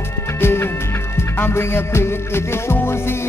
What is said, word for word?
I'm bring a plate if you choose